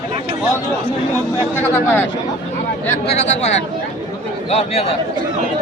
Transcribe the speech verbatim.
এক টাকা দাম এক টাকা দাম এক নিয়ে যা